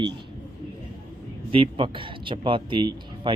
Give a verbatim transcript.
Deepak Chapati